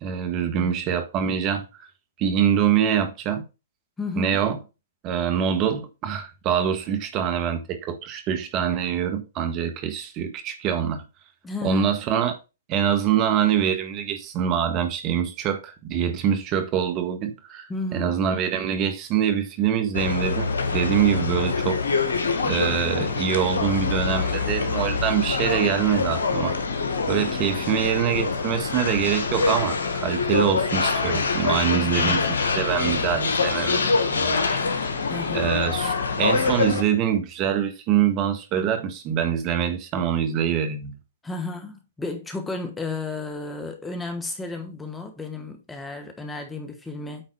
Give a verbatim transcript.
Ee, düzgün bir şey yapamayacağım. Bir Indomie yapacağım. Hı hı. Ne o? Ee, noodle. Daha doğrusu üç tane, ben tek oturuşta üç tane yiyorum. Ancak kesiliyor. Küçük ya onlar. Hı hı. Ondan sonra en azından hani verimli geçsin, madem şeyimiz çöp. Diyetimiz çöp oldu bugün. Hı En hı. azından verimli geçsin diye bir film izleyeyim dedim. Dediğim gibi böyle çok e, iyi olduğum bir dönemde değilim. O yüzden bir şey de gelmedi aklıma. Böyle keyfimi yerine getirmesine de gerek yok ama kaliteli olsun istiyorum. Şimdi aynı izlediğim filmde ben bir daha izlememek istiyorum. Hı hı. E, En son izlediğin güzel bir filmi bana söyler misin? Ben izlemediysem onu izleyivereyim. Hı hı. Be- Çok ön- eee, önemserim bunu. Benim eğer önerdiğim bir filmi